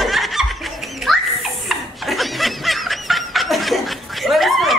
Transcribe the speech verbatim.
Wait, let's go.